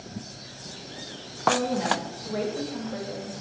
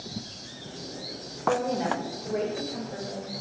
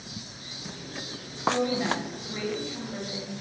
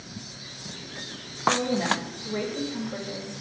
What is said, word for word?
Corina, greatly comforted,